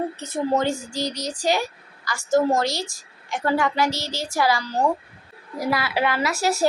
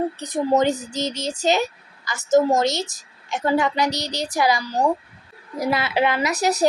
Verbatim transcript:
কিছু মরিচ দিয়ে দিয়েছে, আস্ত মরিচ। এখন ঢাকনা দিয়ে দিয়েছে আর আম্মু। রান্না শেষে